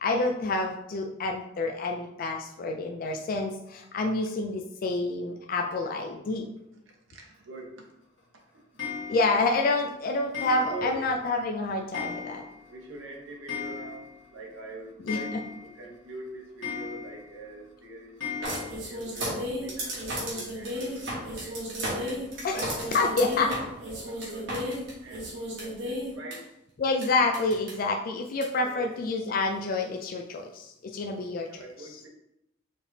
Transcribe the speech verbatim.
I don't have to enter any password in there since I'm using the same Apple I D. Good. Yeah, I don't I don't have I'm not having a hard time with that. We should end the video now. Like I would like to conclude this video. Like as there is no This was the day, this was the day, this was the day, this was the day, Yeah. this was the day, this was the day. right. Yeah, exactly, exactly. If you prefer to use Android, it's your choice. It's gonna be your A good choice.